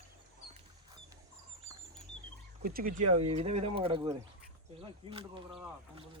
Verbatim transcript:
குச்சி குச்சியாக வித விதமாக கிடக்குது இதெல்லாம் கீழ்ந்து போகிறதா ஐம்பது